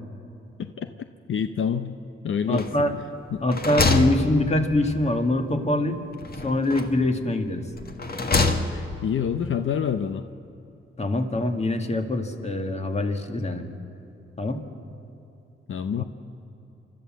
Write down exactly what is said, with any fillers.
İyi, tamam. Öyle olsun. Hatta hatta benim şimdi birkaç bir işim var. Onları toparlayıp sonra direkt bira içmeye gideriz. İyi olur, haber ver bana. Tamam tamam, yine şey yaparız. Ee, haberleşiriz yani. Tamam. Tamam.